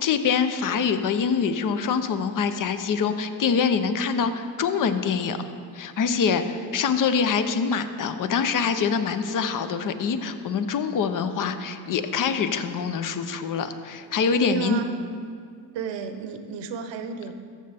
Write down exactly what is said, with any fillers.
这边法语和英语这种双重文化夹击中，电影院里能看到中文电影，而且上座率还挺满的。我当时还觉得蛮自豪的，我说：“咦，我们中国文化也开始成功的输出了。”还有一点民对啊，对，你你说还有一点